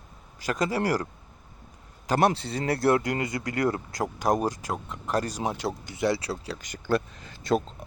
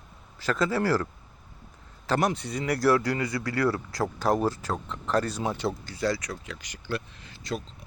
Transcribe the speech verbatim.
Şaka demiyorum. Tamam, sizin ne gördüğünüzü biliyorum. Çok tavır, çok karizma, çok güzel, çok yakışıklı, çok